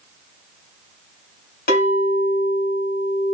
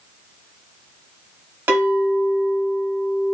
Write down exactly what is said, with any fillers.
(no speech)